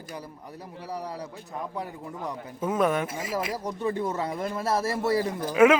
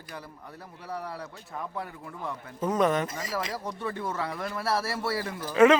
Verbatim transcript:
அதுல முதலாவது ஆளை போய் சாப்பாடு கொண்டு பார்ப்பேன். நல்லபடியா கொத்து ரொட்டி போடுறாங்க, வேணுமெண்டா அதையும் போய் எடுங்க.